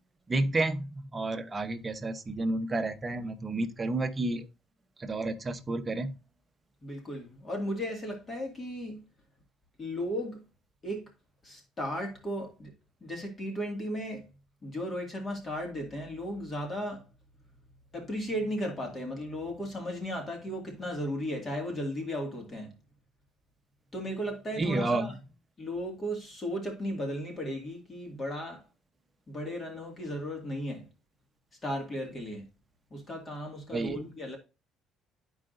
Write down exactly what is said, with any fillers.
देखते हैं और आगे कैसा सीजन उनका रहता है। मैं तो उम्मीद करूंगा कि और अच्छा स्कोर करें। बिल्कुल। और मुझे ऐसे लगता है कि लोग एक स्टार्ट को, जैसे टी ट्वेंटी में जो रोहित शर्मा स्टार्ट देते हैं, लोग ज़्यादा अप्रिशिएट नहीं कर पाते हैं, मतलब लोगों को समझ नहीं आता कि वो कितना ज़रूरी है, चाहे वो जल्दी भी आउट होते हैं। तो मेरे को लगता है नहीं थोड़ा सा अ, लोगों को सोच अपनी बदलनी पड़ेगी कि बड़ा बड़े रनों की ज़रूरत नहीं है स्टार प्लेयर के लिए, उसका काम उसका रोल भाई भी अलग।